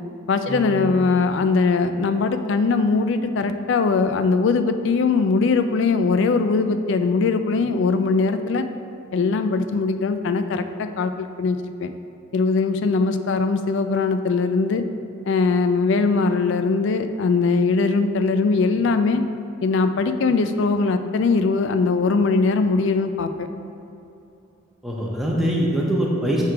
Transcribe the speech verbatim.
வச்சுட்டு அந்த அந்த நான் பாட்டுக்கு கண்ண மூடிட்டு கரெக்ட்டா ஒ அந்த ஊதுபத்தியும் முடியறக்குள்ளேயும் ஒரே ஒரு ஊதுபத்தி அது முடியறக்குள்ளேயும் ஒரு மணி நேரத்தில எல்லாம் படிச்சு முடிக்கணும்னு கணக்கு கரெக்ட்டா கால்குலேட் பண்ணி வச்சிருப்பேன். இருபது நிமிஷம் நமஸ்காரம், சிவபுராணத்திலருந்து, அ வேல்மாறல்லேருந்து, அந்த இடறும் தளரும் எல்லாமே நான் படிக்க வேண்டிய ஸ்லோகங்கள் அத்தனையும் இருவ அந்த ஒரு மணி நேரம் முடியணும்னு பார்ப்பேன். ஓஹோ! அதாவது இது வந்து ஒரு பயிற்சி